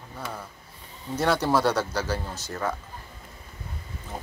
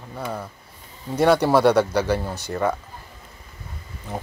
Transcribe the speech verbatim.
na hindi natin madadagdagan yung sira.